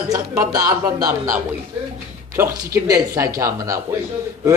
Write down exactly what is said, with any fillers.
Satmam da almam da amına koyayım. Çok sikimden sanki amına koyayım.